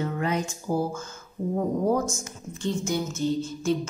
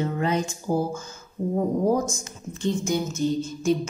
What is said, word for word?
right, or what give them the the